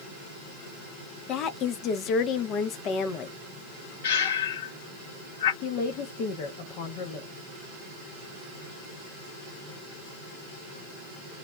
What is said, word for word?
That is deserting one's family. He laid his finger upon her lips.